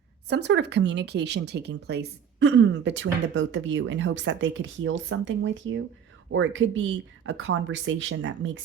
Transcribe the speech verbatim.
Some sort of communication taking place between the both of you in hopes that they could heal something with you, or it could be a conversation that makes